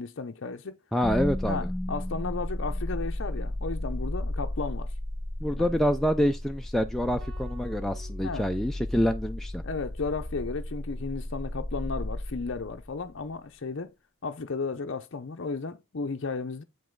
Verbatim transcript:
Hindistan hikayesi. Ha evet abi. Ha, aslanlar daha çok Afrika'da yaşar ya. O yüzden burada kaplan var. Burada Yani biraz daha değiştirmişler. Coğrafi konuma göre aslında he, hikayeyi şekillendirmişler. evet, coğrafyaya göre, çünkü Hindistan'da kaplanlar var, filler var falan, ama şeyde Afrika'da daha çok aslan var. O yüzden bu hikayemiz